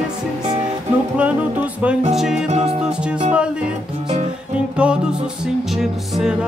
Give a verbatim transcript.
no plano dos bandidos, dos desvalidos, em todos os sentidos será.